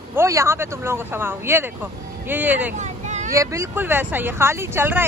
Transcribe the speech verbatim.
वो यहाँ पे तुम लोगों को समाऊं। ये देखो, ये ये देखो, ये बिल्कुल वैसा, ये खाली चल रहा है।